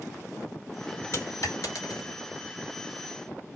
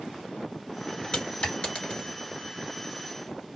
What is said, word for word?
(no speech)